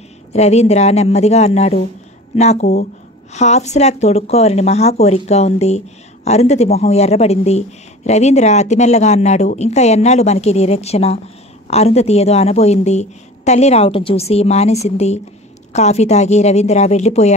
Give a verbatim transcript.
రవీంద్ర నెమ్మదిగా అన్నాడు. నాకు హాఫ్ స్లాక్ తొడుక్కోవాలని మహా కోరికగా ఉంది. అరుంధతి మొహం ఎర్రబడింది. రవీంద్ర అతిమెల్లగా అన్నాడు, ఇంకా ఎన్నాళ్ళు మనకి నిరీక్షణ? అరుంధతి ఏదో అనబోయింది. తల్లి రావటం చూసి మానేసింది. కాఫీ తాగి రవీంద్ర వెళ్ళిపోయాడు.